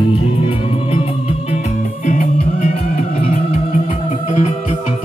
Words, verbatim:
(no speech)